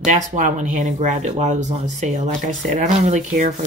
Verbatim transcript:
That's why I went ahead and grabbed it while it was on sale. Like I said, I don't really care for